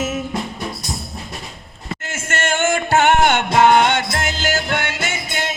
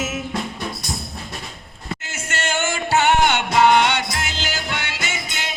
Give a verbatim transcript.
से उठा बादल बन के